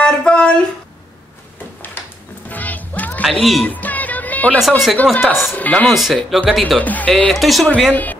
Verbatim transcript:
Árbol. Ali. Hola Sauce, ¿cómo estás? La Monse, los gatitos. Eh, estoy súper bien.